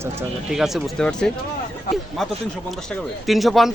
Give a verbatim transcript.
আচ্ছা আচ্ছা ঠিক আছে বুঝতে পারছি। মাত্র তিনশো পঞ্চাশ টাকা। তিনশো পঞ্চাশ